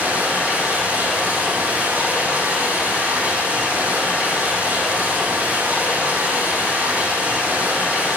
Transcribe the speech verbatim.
(no speech)